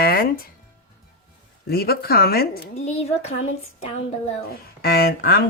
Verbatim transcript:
And leave a comment. Leave a comment down below. And I'm